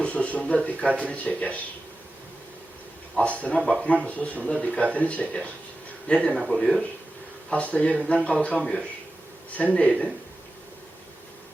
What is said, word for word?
hususunda dikkatini çeker. Aslına bakman hususunda dikkatini çeker. Ne demek oluyor? Hasta yerinden kalkamıyor. Sen neydin?